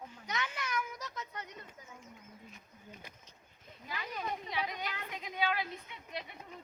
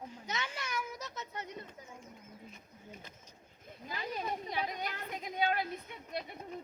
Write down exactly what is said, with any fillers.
mistake